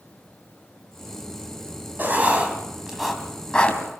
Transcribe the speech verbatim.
you